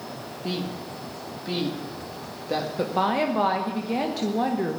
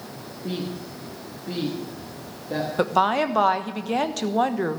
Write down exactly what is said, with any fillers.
beep, beep. That. But by and by he began to wonder